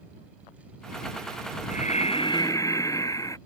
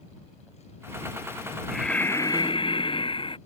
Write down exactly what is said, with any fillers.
(no speech)